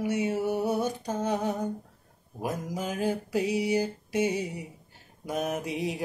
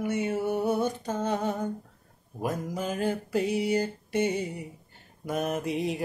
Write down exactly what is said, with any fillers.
ഓർത്താൽ വന്മഴ പെയ്യട്ടെ നദികൾ